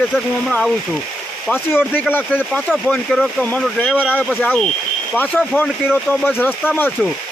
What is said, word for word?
હું હમણાં આવું છું, પાછી અડધી કલાક થઈ પાછો ફોન કર્યો કે મને ડ્રાઈવર આવે પછી આવું, પાછો ફોન કર્યો તો બસ રસ્તામાં છું.